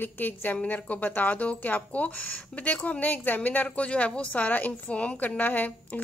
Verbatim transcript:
लिख के एग्जामिनर को बता दो कि आपको देखो हमने एग्जामिनर को जो है वो सारा इन्फॉर्म करना है।